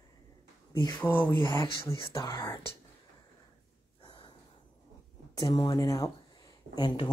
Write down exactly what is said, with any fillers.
before we actually start demoing it out and doing